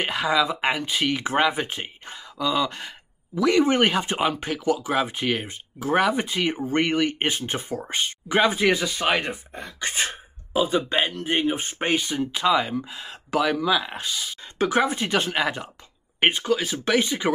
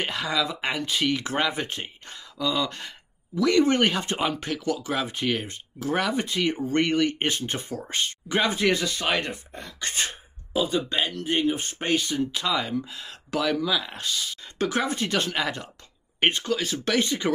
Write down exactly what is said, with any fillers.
have anti-gravity. Uh, we really have to unpick what gravity is. Gravity really isn't a force. Gravity is a side effect of the bending of space and time by mass. But gravity doesn't add up. It's got, it's a basic